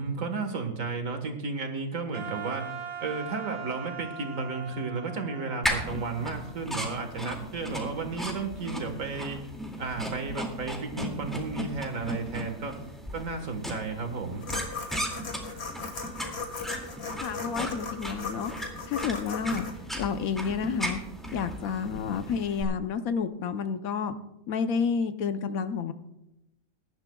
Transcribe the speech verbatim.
อืมก็น่าสนใจเนาะจริงๆอันนี้ก็เหมือนกับว่าเออถ้าแบบเราไม่ไปกินตอนกลางคืนเราก็จะมีเวลาตอนกลางวันมากขึ้นเนาะอาจจะนัดเพื่อนบอกว่าวันนี้ไม่ต้องกินเดี๋ยวไปอ่าไปแบบไปปิกนิกวันพรุ่งนี้แทนอะไรแทนก็ก็น่าสนใจครับผมค่ะเพราะว่าจริงๆแล้วเนาะถ้าเกิดว่าเราเองเนี่ยนะคะอยากจะพยายามเนาะสนุกเนาะมันก็ไม่ได้เกินกำลังของ